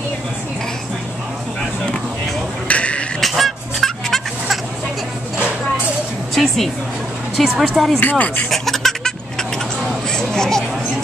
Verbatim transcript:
Chasey, Chase, where's Daddy's nose?